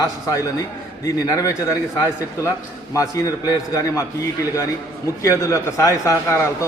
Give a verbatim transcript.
రాష్ట్ర స్థాయిలోని దీన్ని నెరవేర్చేదానికి సహాయ శక్తుల మా సీనియర్ ప్లేయర్స్ కానీ మా పీఈటీలు కానీ ముఖ్య అతిథుల యొక్క సహాయ సహకారాలతో